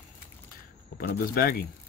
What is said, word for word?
Open up this baggie.